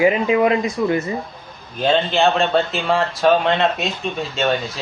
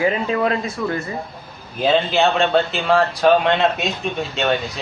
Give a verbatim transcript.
Guarantee warranty શું રહેશે? Guarantee આપણે બત્તીમાં છ મહિના પીસ ટુ પીસ દેવાની છે.